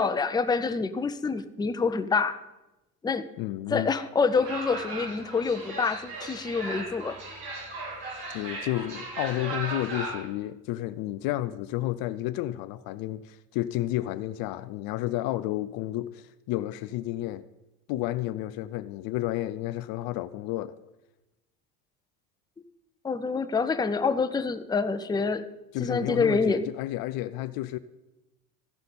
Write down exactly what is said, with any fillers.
漂亮，要不然就是你公司名头很大。那在澳洲工作时，你名头又不大，屁事又没做。你就澳洲工作就属于，就是你这样子之后，在一个正常的环境，就经济环境下，你要是在澳洲工作有了实习经验，不管你有没有身份，你这个专业应该是很好找工作的。澳洲主要是感觉澳洲就是呃学计算机的人也，而且而且他就是